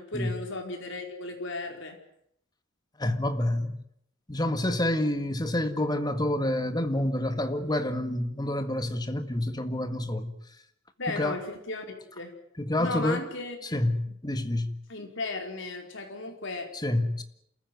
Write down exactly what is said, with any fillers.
Oppure, non lo so, vieterei tipo le guerre. Eh, vabbè, diciamo se sei, se sei il governatore del mondo, in realtà gu- guerre non, non dovrebbero essercene più se c'è un governo solo. Più Beh, che, no, a- effettivamente. più che altro... No, ma do- Sì, anche dici, dici. interne, cioè comunque Sì.